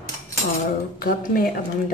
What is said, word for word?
और कप में अब हम